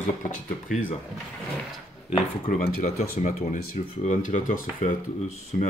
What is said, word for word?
Petite prise et il faut que le ventilateur se mette à tourner. Si le ventilateur se, fait à, se met